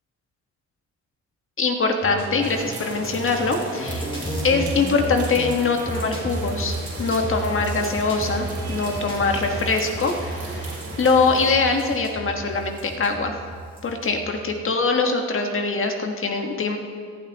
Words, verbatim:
Importante, y gracias por mencionarlo, es importante no tomar jugos, no tomar gaseosa, no tomar refresco. Lo ideal sería tomar solamente agua. ¿Por qué? Porque todas las otras bebidas contienen